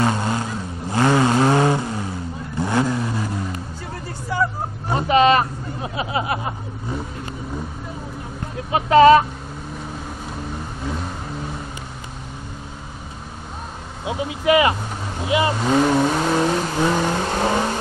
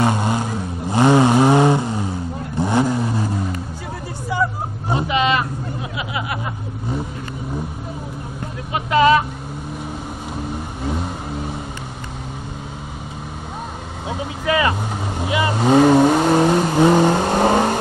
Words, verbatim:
Kotak. Kotak. Au commissaire. Regarde.